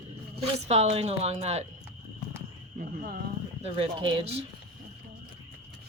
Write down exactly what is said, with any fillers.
We're just following along that, mm-hmm. the rib cage.